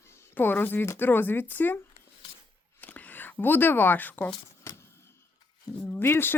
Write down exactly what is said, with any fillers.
по розвід... розвідці буде важко. Більше